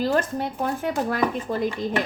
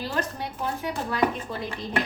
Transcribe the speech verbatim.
viewers में कौन से भगवान की क्वालिटी है